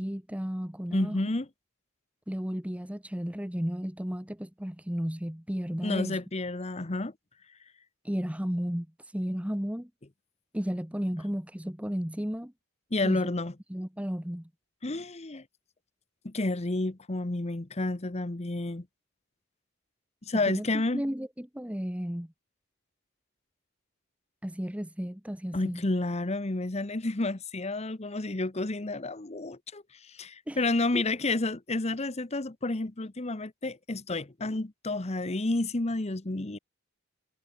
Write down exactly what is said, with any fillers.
con ajo, Ujú. le volvías a echar el relleno del tomate, pues para que no se pierda No se eso. pierda, ajá. Y era jamón, sí, era jamón. Y ya le ponían como queso por encima Y y al eso horno. iba para el horno. Qué rico, a mí me encanta también. ¿A ti ¿Sabes no qué? te me- salen ese tipo de, así, recetas y Ay, así? claro, a mí me salen demasiado, como si yo cocinara mucho. Pero no, mira que esas, esas recetas, por ejemplo, últimamente estoy antojadísima, Dios mío.